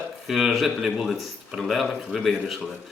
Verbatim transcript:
Жителі вулиць прилеглих вирішили